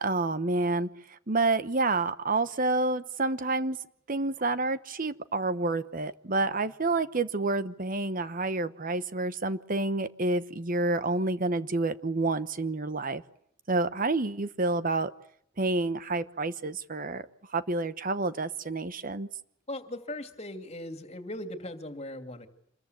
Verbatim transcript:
Oh, man. But yeah, also sometimes things that are cheap are worth it, but I feel like it's worth paying a higher price for something if you're only gonna do it once in your life. So, how do you feel about paying high prices for popular travel destinations? Well, the first thing is it really depends on where I wanna